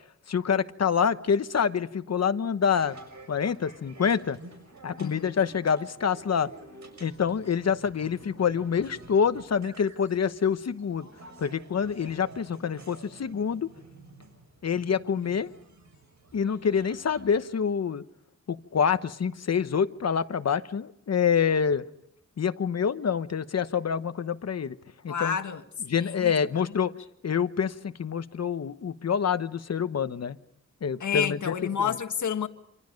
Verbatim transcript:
Se o cara que tá lá, que ele sabe, ele ficou lá no andar quarenta, cinquenta, a comida já chegava escassa lá. Então ele já sabia, ele ficou ali o mês todo sabendo que ele poderia ser o segundo. Porque quando ele já pensou que quando ele fosse o segundo, ele ia comer e não queria nem saber se o, o quatro, cinco, seis, oito para lá para baixo é, ia comer ou não, entendeu? Se ia sobrar alguma coisa para ele. Então, claro. Sim, é, mostrou, eu penso assim que mostrou o, o pior lado do ser humano, né? É, É, então ele mostra que o ser humano